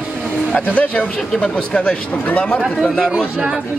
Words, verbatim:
А ты знаешь, я вообще не могу сказать, что Галамарт это народный магазин.